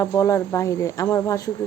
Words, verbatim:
বলার বাইরে। আমার ভাসুরকে